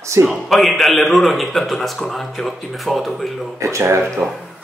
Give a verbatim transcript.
Sì. No, poi dall'errore ogni tanto nascono anche ottime foto, quello... Eh certo.